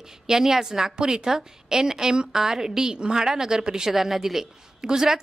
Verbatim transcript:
यांनी आज नागपूर इथं N M R D MHADA नगर परिषदांना दिले. गुजरात